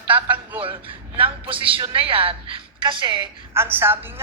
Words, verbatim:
tatanggol ng posisyon na yan. Kasi ang sabi nga